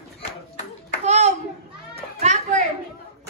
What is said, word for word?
Home. Backward.